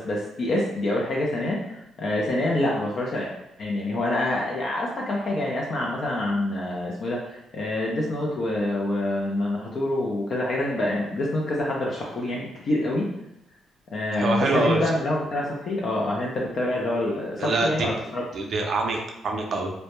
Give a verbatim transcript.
بس تي اس دي اول حاجه. ثانيا آه ثانيا لا ما بتفرجش على يعني يعني هو انا يعني اسمع كام حاجه، يعني اسمع مثلا عن آه اسمه ايه ده آه ديس نوت وهاتورو وكذا حاجه تانية بقى. ديس نوت كذا حد رشحه لي يعني كتير قوي. آه هو بس حلو هل انت قوي. بقى من اللي هو بتتابع سطحي؟ اه هل انت بتتابع اللي هو السطحي لا يعني ولا ديب، بتتفرج؟ دي, دي عميق، عميق قوي.